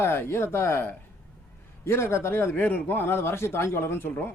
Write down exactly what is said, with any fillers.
ஈரத்தை ஈரக்க தலையில் அது வேறு இருக்கும், அதனால் வறட்சி தாங்கி வளரும்னு சொல்கிறோம்.